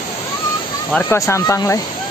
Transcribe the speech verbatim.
अर्को साम्पाङलाई